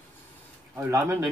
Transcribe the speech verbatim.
아, 라면